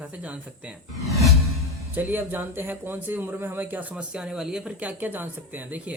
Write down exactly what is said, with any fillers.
से जान सकते हैं। चलिए अब जानते हैं कौन सी उम्र में हमें क्या समस्या आने वाली है, फिर क्या क्या जान सकते हैं। देखिए